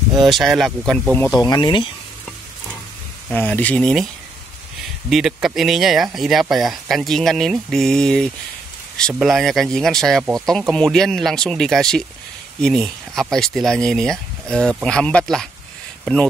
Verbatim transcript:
eh, saya lakukan pemotongan ini. Nah, di sini nih, di dekat ininya ya, ini apa ya, kancingan ini, di sebelahnya kancingan saya potong, kemudian langsung dikasih ini, apa istilahnya ini ya, eh, penghambat lah, penutup.